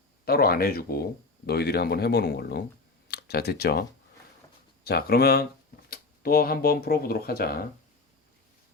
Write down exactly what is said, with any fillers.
따로 안 해주고 너희들이 한번 해보는 걸로. 자, 됐죠? 자, 그러면 또 한번 풀어보도록 하자.